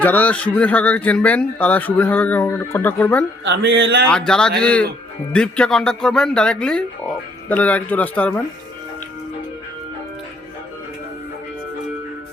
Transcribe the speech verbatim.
যারা সুবিনা সরকারকে চিনবেন তারা সুবিনা সরকারকে কন্ট্যাক্ট করবেন। আমি আর যারা যদি দীপকে কন্ট্যাক্ট করবেন ডাইরেক্টলি, তাহলে ডাইরেক্ট চলে আসতে পারবেন।